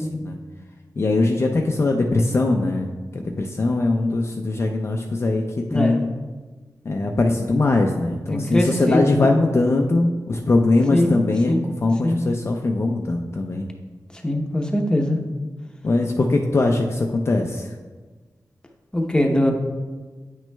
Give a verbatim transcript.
né? E aí hoje em dia até a questão da depressão, né? Que a depressão é um dos, dos diagnósticos aí que tem é. É, aparecido mais, né? Então assim, a sociedade vai mudando, os problemas sim, também, sim, conforme sim. as pessoas sofrem, vão mudando também. Sim, com certeza. Mas por que que tu acha que isso acontece? O quê? Do...